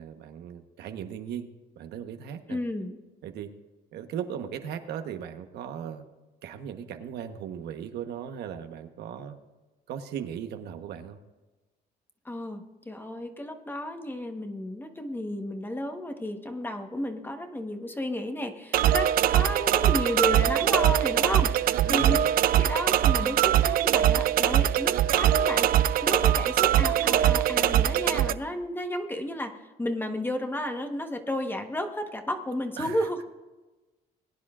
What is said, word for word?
ờ, bạn trải nghiệm thiên nhiên, bạn tới một cái thác nè, Ừm. vậy thì, ờ, cái lúc ở một cái thác đó thì bạn có cảm nhận cái cảnh quan hùng vĩ của nó hay là bạn có có suy nghĩ gì trong đầu của bạn hông? Ờ, trời ơi, cái lúc đó nha, mình nói chung thì mình đã lớn rồi thì trong đầu của mình có rất là nhiều cái suy nghĩ nè, rất có rất là nhiều điều để lắng lo nè, đúng hông? Ừm, thì đó, khi mà đứng trước đó như vậy á, trời ơi, nước mắt với lại nước nó chảy xiết ào, ào, ào, ào vậy đó nha, nó nó giống kiểu như là mình mà mình vô trong đó là nó nó sẽ trôi dạt rớt hết cả tóc của mình xuống luôn.